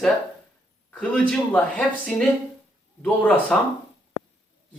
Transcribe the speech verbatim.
kılıcımla hepsini doğrasam